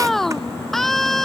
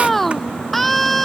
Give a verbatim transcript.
(no speech)